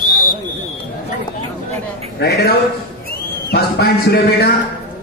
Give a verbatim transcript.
Right out. First point Suryapeta.